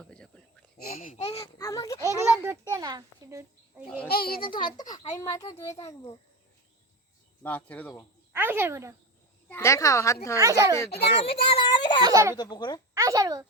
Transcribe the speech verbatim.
আমাকে এগুলো ধরতে না, এই যে ধরতে আমি মাথা ধুয়ে থাকবো না, ছেড়ে দেবো আমি, ছাড়বো না। দেখাও হাত ধরো, আমি ছাড়বো, আমি ছাড়বো, আমি তো পুকুরে আমি ছাড়বো।